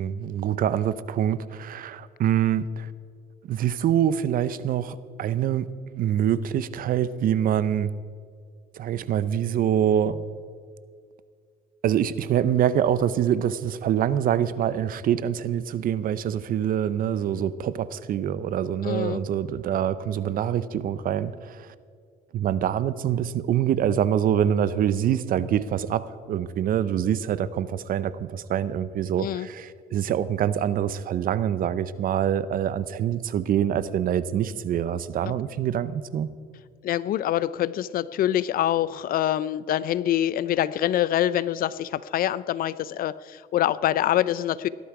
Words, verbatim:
'N guter Ansatzpunkt. Hm, siehst du vielleicht noch eine Möglichkeit, wie man, sage ich mal, wie so also, ich ich mer merke ja auch, dass diese dass das Verlangen, sage ich mal, entsteht, ans Handy zu gehen, weil ich da so viele, ne, so so Pop-ups kriege oder so, ne? Mhm. Und so, d da kommen so Benachrichtigungen rein. Wie man damit so 'n bisschen umgeht, also, sage mal so, wenn du natürlich siehst, da geht was ab irgendwie, ne? Du siehst halt, da kommt was rein, da kommt was rein, irgendwie so. Mhm. Es ist ja auch 'n ganz anderes Verlangen, sage ich mal, äh, ans Handy zu gehen, als wenn da jetzt nichts wäre. Hast du da noch irgendwie 'n Gedanken zu? Ja gut, aber du könntest natürlich auch, ähm, dein Handy entweder generell, wenn du sagst: „Ich habe Feierabend, dann mache ich das“, äh oder auch bei der Arbeit ist es natürlich